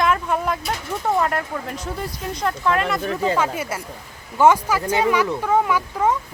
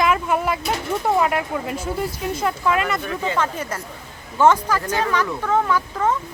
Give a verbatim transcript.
যার ভালো লাগবে দ্রুত অর্ডার করবেন, শুধু স্ক্রিনশট করেন আর দ্রুত পাঠিয়ে দেন। গজ থাকছে মাত্র মাত্র